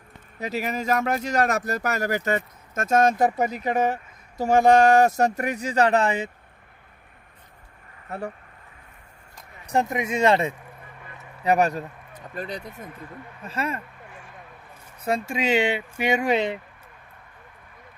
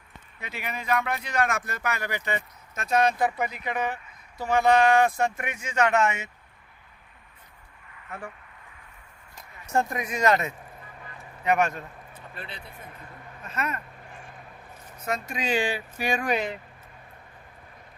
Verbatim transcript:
या ठिकाणी जांभळाची झाडं आपल्याला पाहायला भेटतात. त्याच्यानंतर पलीकडं तुम्हाला संत्रीची झाडं आहेत. हॅलो, संत्रीची झाडं आहेत या बाजूला आपल्याकडे येतात संत्री पण. हां, संत्री आहे, पेरू आहे.